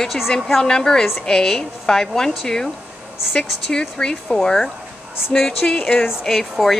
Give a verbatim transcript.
Its impound number is A five one two, six two three four. Smoochie is a four-year-old.